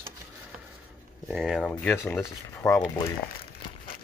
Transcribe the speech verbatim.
And I'm guessing this is probably